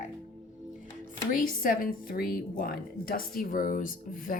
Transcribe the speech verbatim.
three seven three one, Dusty Rose Veteran.